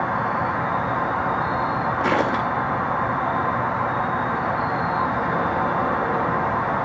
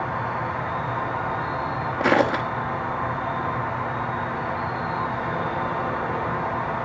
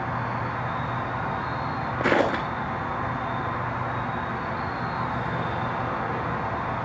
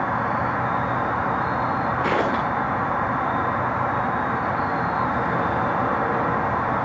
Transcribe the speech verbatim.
(no speech)